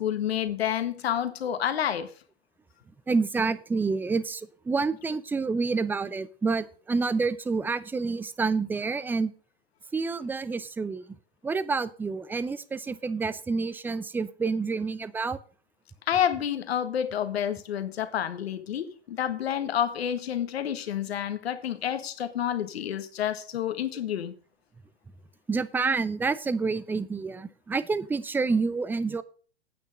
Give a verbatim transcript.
school made then sound so alive. Exactly. It's one thing to read about it, but another to actually stand there and feel the history. What about you? Any specific destinations you've been dreaming about? I have been a bit obsessed with Japan lately. The blend of ancient traditions and cutting edge technology is just so intriguing. Japan, that's a great idea. I can picture you enjoying